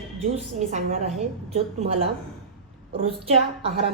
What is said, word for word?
juice मी सांगणार आहे जो तुम्हाला रोजच्या आहारामध्ये